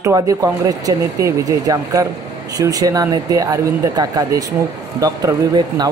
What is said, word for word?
राष्ट्रवादी काँग्रेसचे नेते विजय जामकर, शिवसेना नेते अरविंद काका देशमुख, डॉक्टर विवेक नाव